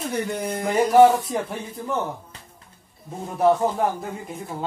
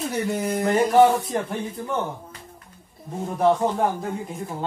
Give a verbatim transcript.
Mày có rất chia thấy chứ mà bù đồ đào không đang đâu như cái gì còn